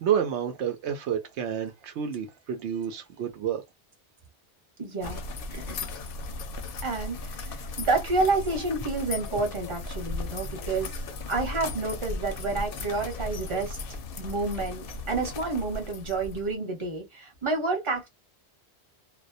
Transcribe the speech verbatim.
No amount of effort can truly produce good work. Yeah, and that realization feels important actually, you know, because I have noticed that when I prioritize rest, movement, and a small moment of joy during the day, my work